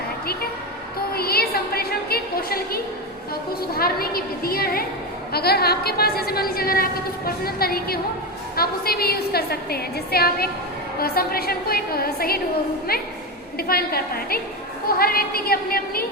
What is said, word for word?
ठीक है, तो ये संप्रेषण के कौशल की को सुधारने की विधियाँ हैं। अगर आपके पास जैसे मान लीजिए अगर आपके कुछ पर्सनल तरीके हो आप उसे भी यूज़ कर सकते हैं, जिससे आप एक संप्रेषण को एक सही रूप में डिफाइन कर पाए। ठीक, तो हर व्यक्ति की अपनी अपनी